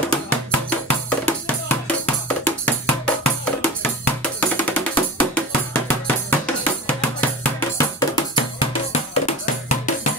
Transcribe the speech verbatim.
(no speech)